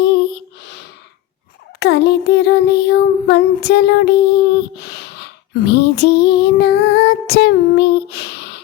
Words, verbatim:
ಕಲಿತಿರಲಿಯು ಮಂಚಲೊಡಿ ಮೇಜಿನ ಚೆಮ್ಮಿ